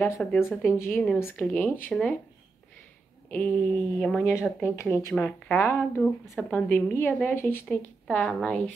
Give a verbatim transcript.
Graças a Deus atendi, né, meus clientes, né? E amanhã já tem cliente marcado. Essa pandemia, né, a gente tem que estar mais